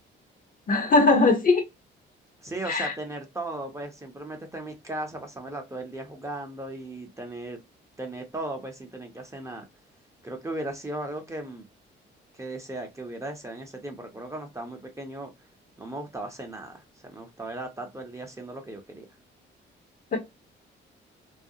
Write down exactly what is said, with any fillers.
Sí. Sí, o sea, tener todo, pues simplemente estar en mi casa, pasármela todo el día jugando y tener, tener todo, pues sin tener que hacer nada. Creo que hubiera sido algo que, mm, que, desea, que hubiera deseado en ese tiempo. Recuerdo que cuando estaba muy pequeño no me gustaba hacer nada. O sea, me gustaba era estar todo el día haciendo lo que yo quería.